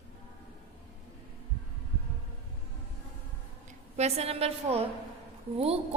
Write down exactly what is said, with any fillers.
Question number four. Who